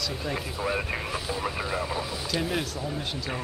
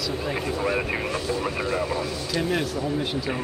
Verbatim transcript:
So thank you. Ten minutes, the whole mission's over.